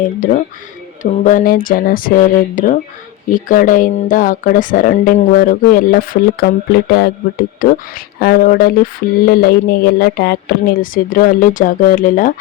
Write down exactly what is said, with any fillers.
ಇದ್ರು ತುಂಬಾನೇ ಜನ ಸೇರಿದ್ರು. ಈ ಕಡೆಯಿಂದ ಆ ಕಡೆ ಸರೌಂಡಿಂಗ್ ವರೆಗೂ ಎಲ್ಲ ಫುಲ್ ಕಂಪ್ಲೀಟ್ ಆಗಿಬಿಟ್ಟಿತ್ತು. ಆ ರೋಡಲ್ಲಿ ಫುಲ್ ಲೈನಿಗೆಲ್ಲ ಟ್ರ್ಯಾಕ್ಟರ್ ನಿಲ್ಲಿಸಿದ್ರು, ಅಲ್ಲಿ ಜಾಗ ಇರಲಿಲ್ಲ.